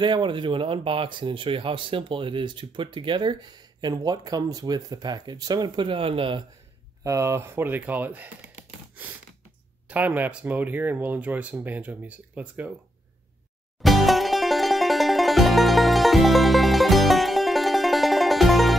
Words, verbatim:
Today I wanted to do an unboxing and show you how simple it is to put together and what comes with the package. So I'm going to put it on, uh, uh, what do they call it? Time-lapse mode here, and we'll enjoy some banjo music. Let's go.